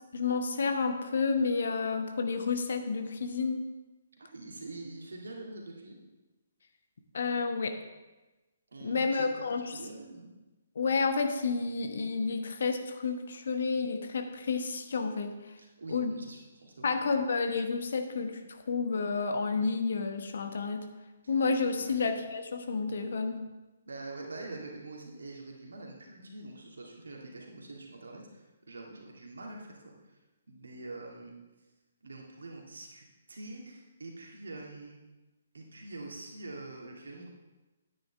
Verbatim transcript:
Je m'en sers un peu, mais heu, pour les recettes de cuisine. Il c'est il fait bien les recettes de cuisine? Heu, ouais. Mmh, Même, heu, c'est quand tu s particulier, mmh. ouais, en fait, il il est très structuré, il est très précis, en fait. Oui, Au oui, forcément, pas comme, heu, les recettes que tu trouves, heu, en ligne, heu, sur internet. Moi, j'ai aussi Ouais. l'application sur mon téléphone. Bah, ouais, bah, ouais, bah, mais moi aussi et j'aurais du mal à ne plus l'utiliser, donc que ce soit sur une application ou celle sur internet, j'avoue, j'aurais du mal à le faire, quoi. Mais, hem, mais on pourrait en discuter et puis, hem, et puis il y a aussi, heu, le violon.